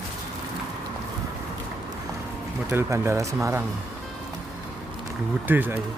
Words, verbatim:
Model Bandara Semarang. Gede saya.